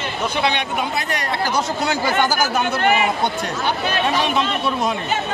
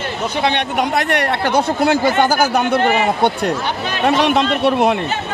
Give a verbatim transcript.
দর্শক আমি একটু দাম পাই যে একটা দর্শক কমেন্ট করছে আধা কাজ দাম দর করবো আমার করছে আমি দাম দর করবো হনি